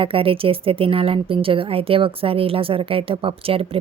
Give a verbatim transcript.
Curry చేస్తే తినాలనిపించదు. అయితే ఒకసారి ఇలా సొరకాయతో పప్పుచారు ప్రిపేర్